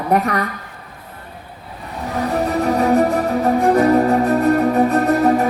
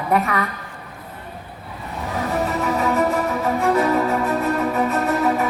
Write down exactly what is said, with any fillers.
นะคะ